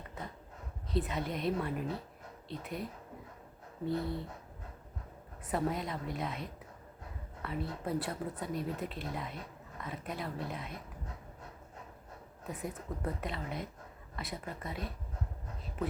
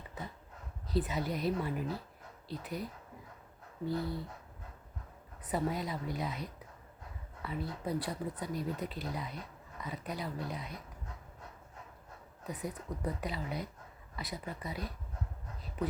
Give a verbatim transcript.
आता ही झाली आहे मांडणी. इथे मी समया लावलेल्या आहेत आणि पंचामृतचा नैवेद्य केलेला आहे, आरत्या लावलेल्या आहेत, तसेच उदबत्त्या लावल्या आहेत. अशा प्रकारे ही पूजा